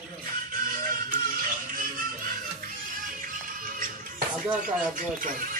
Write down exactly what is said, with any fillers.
ada काय ada काय